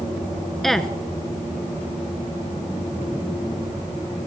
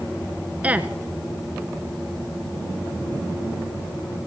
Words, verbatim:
F.